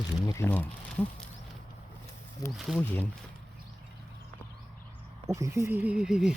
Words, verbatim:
เห็นไหมพี่น้องโอ้ก็เห็นโอ้พี่พี่พี่พี่พี่พี่